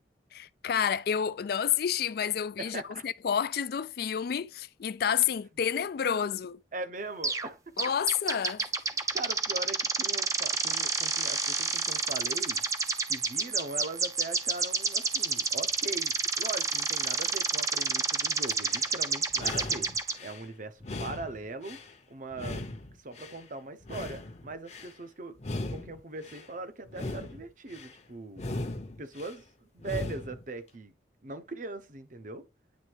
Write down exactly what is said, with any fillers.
Cara, eu não assisti, mas eu vi já os recortes do filme e tá assim, tenebroso. É mesmo? Nossa! Cara, o pior é que quem eu, fa- quem, com quem, as pessoas com quem eu falei que viram, elas até acharam assim, ok. Lógico, não tem nada a ver com a premissa do jogo, literalmente nada a ver. É um universo paralelo, uma só pra contar uma história. Mas as pessoas que eu, com quem eu conversei falaram que até acharam divertido. Tipo, pessoas velhas até que. Não crianças, entendeu?